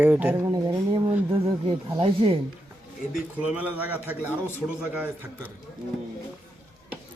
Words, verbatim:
খোলামেলা জায়গা থাকলে আরো ছোট জায়গায় থাকতে হবে।